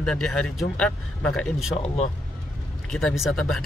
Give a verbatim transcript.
dan di hari Jumat, maka insya Allah kita bisa tambah